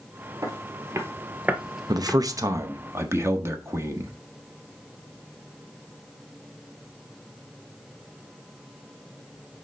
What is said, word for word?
For the first time, I beheld their queen.